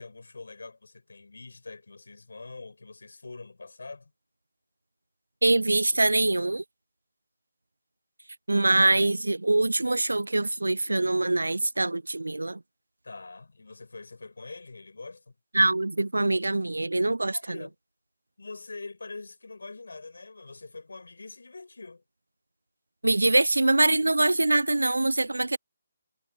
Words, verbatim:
Tem algum show legal que você tem em vista, que vocês vão ou que vocês foram no passado? Em vista nenhum, mas o último show que eu fui foi no Manais, da Ludmilla. Tá. E você foi, você foi com ele? Ele gosta? Não, eu fui com uma amiga minha, ele não gosta, Aí, ó. não. Você, ele parece que não gosta de nada, né? Mas você foi com uma amiga e se divertiu. Me diverti, meu marido não gosta de nada, não, não sei como é que